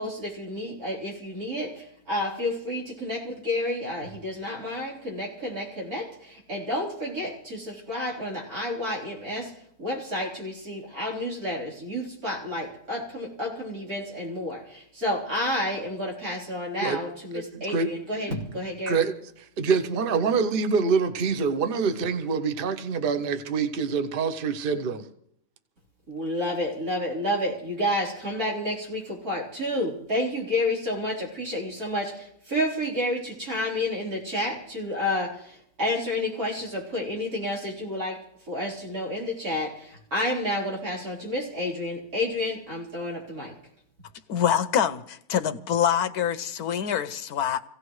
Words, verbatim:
posted if you need, if you need it. Uh, feel free to connect with Gary. Uh, he does not mind. Connect, connect, connect. And don't forget to subscribe on the I Y M S website to receive our newsletters, youth spotlight, upcoming upcoming events, and more. So I am going to pass it on now right. to Miz Adrian. Go ahead, go ahead, Gary. Great. Just one, I want to leave a little teaser. One of the things we'll be talking about next week is imposter syndrome. Love it, love it, love it. You guys come back next week for part two. Thank you, Gary, so much. Appreciate you so much. Feel free, Gary, to chime in in the chat to uh, answer any questions or put anything else that you would like for us to know in the chat. I am now going to pass on to Miss Adrian. Adrian, I'm throwing up the mic. Welcome to the Blogger Swingers Swap.